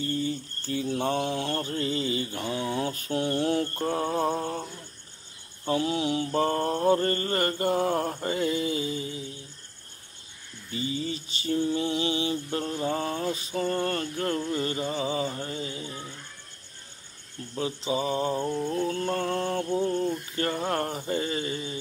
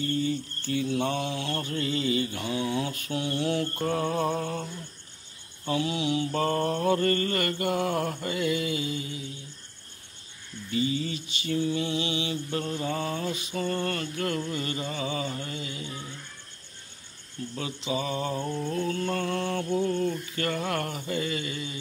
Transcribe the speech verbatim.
किनारे घासों का अंबार लगा है, बीच में बड़ा सा गवरा है। बताओ ना वो क्या है।